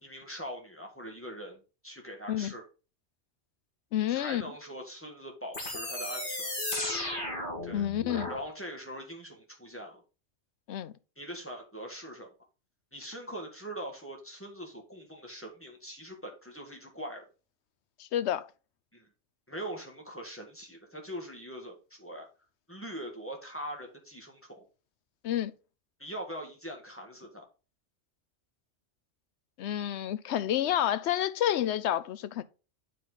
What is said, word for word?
一名少女啊或者一个人去给她吃，嗯，才能说村子保持它的安全。对，嗯，然后这个时候英雄出现了，嗯，你的选择是什么？你深刻的知道说村子所供奉的神明其实本质就是一只怪物。是的。嗯，没有什么可神奇的，它就是一个怎么说呀，掠夺他人的寄生虫。嗯，你要不要一剑砍死它？嗯，肯定要啊，站在正义的角度是肯